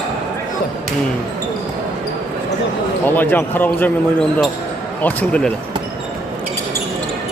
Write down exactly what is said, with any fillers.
Alacan Karabulcan'мен oynuyorunda açıldı hele.